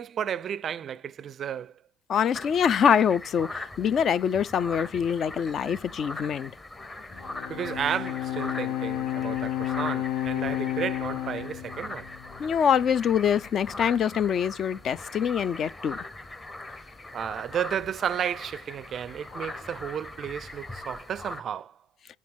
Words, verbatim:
per every time, like it's reserved. Honestly, I hope so. Being a regular somewhere feels like a life achievement. Because I'm still thinking about that croissant and I regret not buying a second one. You always do this. Next time, just embrace your destiny and get to. Uh, the, the the sunlight shifting again, it makes the whole place look softer somehow.